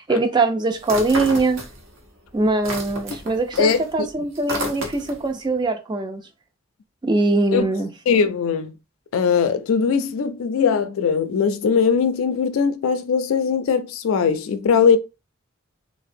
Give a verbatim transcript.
evitarmos a escolinha, mas, mas a questão é que está a ser um bocadinho difícil conciliar com eles. E... Eu percebo uh, tudo isso do pediatra, mas também é muito importante para as relações interpessoais e para além